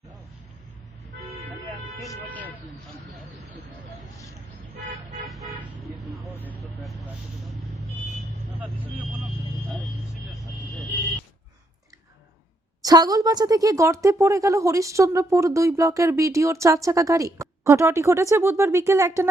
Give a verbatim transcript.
ছাগল বাঁচাতে গিয়ে গর্তে পড়ে গেল হরিশ্চন্দ্রপুর দুই ব্লকের বিডিওর চার চাকা গাড়ি। ঘটনাটি ঘটেছে বুধবার বিকেল একটা